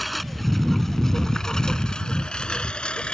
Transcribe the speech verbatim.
(no speech)